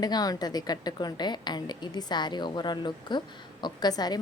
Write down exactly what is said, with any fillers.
గా ఉంటుంది కట్టుకుంటే. అండ్ ఇది శారీ ఓవరాల్ లుక్. ఒక్కసారి